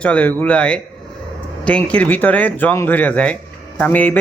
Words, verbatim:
চলে ওইগুলো ট্যাঙ্কির ভিতরে জং ধরে যায়। আমি এই